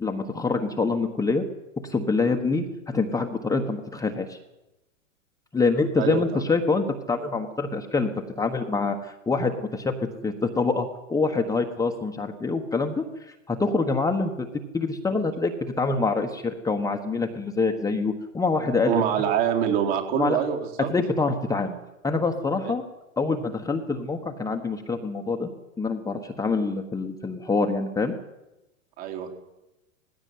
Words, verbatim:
لما تتخرج ان شاء الله من الكليه اقسم بالله يا ابني هتنفعك بطريقه انت ما تتخيلهاش. لان انت زي ما ايوه انت فاهم. شايف، هو انت بتتعامل مع مختلف الاشكال، انت بتتعامل مع واحد متشبث في طبقه وواحد هاي كلاس ومش عارف ايه والكلام ده. هتخرج يا معلم تيجي تيجي تشتغل هتلاقيك بتتعامل مع رئيس شركه ومع زميلك اللي زيك زيه ومع واحد اقل ومع منك العامل ومع ومع كله، ايوه لا هتلاقيك بالظبط. بتعرف تتعامل. انا بقى الصراحه اول ما دخلت الموقع كان عندي مشكله في الموضوع ده، ان انا ما بعرفش اتعامل في ال- في الحوار يعني، فاهم؟ ايوه